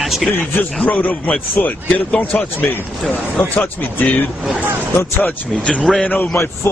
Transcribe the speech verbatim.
Dude, you just rode over my foot. Get it? Don't touch me. Don't touch me, dude. Don't touch me. Just ran over my foot.